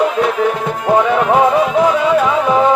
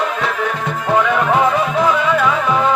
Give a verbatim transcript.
ঘরের ঘর